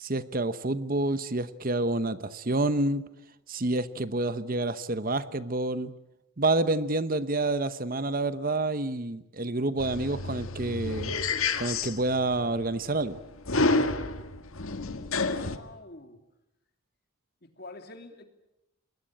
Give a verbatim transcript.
si es que hago fútbol, si es que hago natación, si es que puedo llegar a hacer básquetbol. Va dependiendo el día de la semana, la verdad, y el grupo de amigos con el que, con el que pueda organizar algo. ¿Y cuál es el,